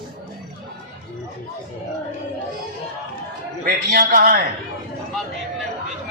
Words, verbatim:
बेटियां कहाँ हैं?